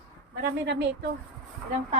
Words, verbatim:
Marami-rami ito. Ilang pa